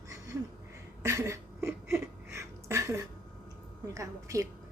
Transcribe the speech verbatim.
นี่ค่ะพริก